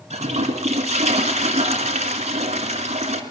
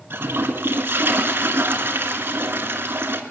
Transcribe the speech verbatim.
(no speech)